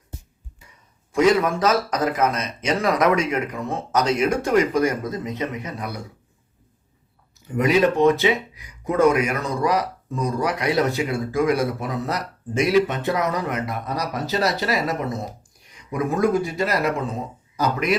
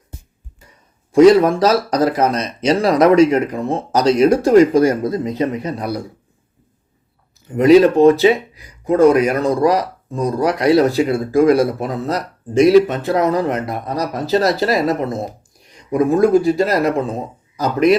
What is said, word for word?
புயல் வந்தால் அதற்கான என்ன நடவடிக்கை எடுக்கணுமோ அதை எடுத்து வைப்பது என்பது மிக மிக நல்லது. வெளியில் போச்சே கூட ஒரு இரநூறுவா நூறுரூவா கையில் வச்சுக்கிறது. டூ வீலரில் போனோம்னா டெய்லி பஞ்சர் ஆகணும்னு வேண்டாம், ஆனால் பஞ்சர் ஆச்சுன்னா என்ன பண்ணுவோம், ஒரு முள்ளு குத்திச்சுன்னா என்ன பண்ணுவோம் அப்படின்னு